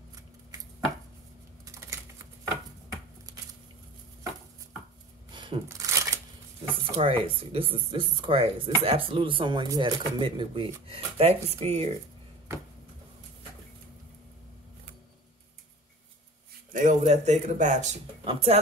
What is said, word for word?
This is crazy. This is this is crazy. This is absolutely someone you had a commitment with. Thank you, Spirit. They over there thinking about you. I'm telling you.